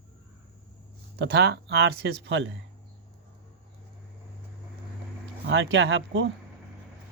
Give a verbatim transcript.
तथा आर शेषफल है। आर क्या है आपको